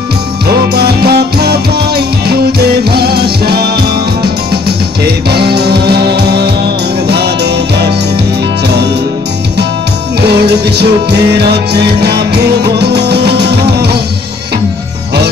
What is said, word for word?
সুখের অচেনা ভুবন